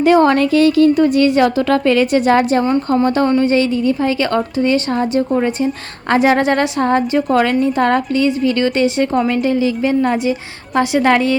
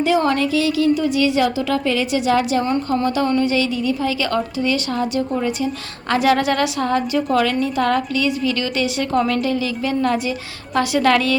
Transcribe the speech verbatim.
অনেকেই কিন্তু যে যতটা পেরেছে যার যেমন ক্ষমতা অনুযায়ী দিদিভাইকে অর্থ দিয়ে সাহায্য করেছেন। আর যারা যারা সাহায্য করেননি তারা প্লিজ ভিডিওতে এসে কমেন্টে লিখবেন না যে পাশে দাঁড়িয়ে